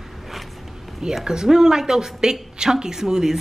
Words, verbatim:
Yeah, because we don't like those thick, chunky smoothies.